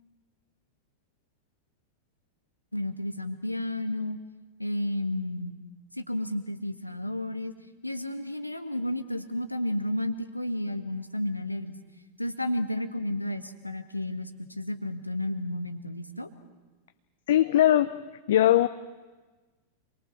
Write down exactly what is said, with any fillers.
Bueno, utilizan piano, em, sí, como sintetizadores, y es un género muy bonito, es como también romántico y algunos también alegres. Entonces también te recomiendo eso para que lo escuches de pronto en algún momento, ¿listo? Sí, claro. Yo